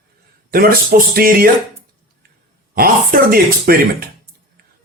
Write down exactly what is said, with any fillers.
Then what is posterior? After the experiment,